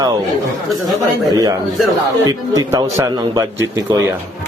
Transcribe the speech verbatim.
Oh. Ayan, fifty thousand ang budget ni Kuya.